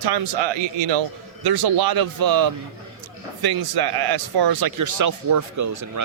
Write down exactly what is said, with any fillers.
Times, uh, you, you know, there's a lot of um, things that, as far as like your self-worth goes in wrestling.